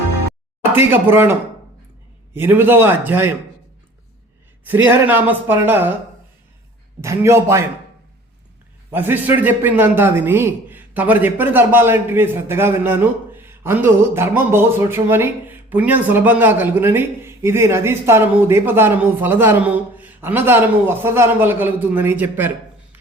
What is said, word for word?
కార్తీక పురాణం ఎనిమిదవ అధ్యాయం శ్రీహరినామస్మరణ ధన్యోపాయం. వశిష్ఠుడు చెప్పిందంతా విని తమరు చెప్పిన ధర్మాలన్నింటినీ శ్రద్ధగా విన్నాను. అందు ధర్మం బహు సూక్ష్మమని, పుణ్యం సులభంగా కలుగునని, ఇది నదీస్థానము, దీపదానము, ఫలదానము, అన్నదానము, వస్త్రదానం వల్ల కలుగుతుందని చెప్పారు.